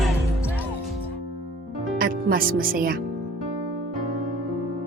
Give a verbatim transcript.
at mas masaya.